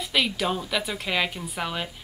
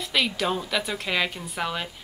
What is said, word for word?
If they don't, that's okay, I can sell it.